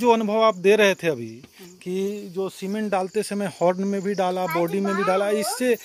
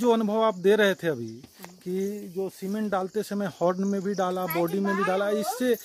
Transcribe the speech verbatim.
जो अनुभव आप दे रहे थे अभी कि जो सीमेंट डालते समय हॉर्न में भी डाला, बॉडी में भी डाला, इससे